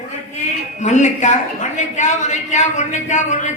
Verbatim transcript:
மண்ணுக்கா மண்ணுக்கா மலைக்கா பொண்ணுக்கா பொண்ணு